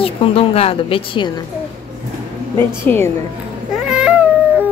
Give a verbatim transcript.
Espundongado, Betina. Betina.